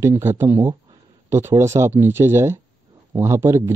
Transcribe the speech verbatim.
टिंग ख़त्म हो तो थोड़ा सा आप नीचे जाए, वहाँ पर